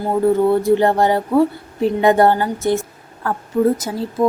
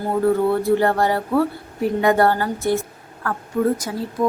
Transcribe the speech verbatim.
మూడు రోజుల వరకు పిండదానం చేస్తారు. అప్పుడు చనిపో